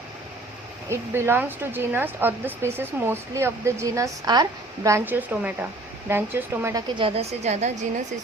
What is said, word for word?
It belongs to genus or the species mostly of the genus are Branchiostomata. Branchiostomata के ज़्यादा से ज़्यादा genus